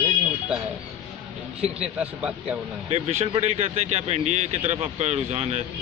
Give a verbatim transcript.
नहीं उठता है, एनडीए के नेता से बात क्या होना है। विशाल पटेल कहते हैं कि आप एनडीए की तरफ आपका रुझान है।